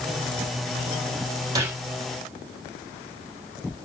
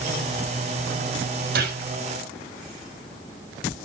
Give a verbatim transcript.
(no speech)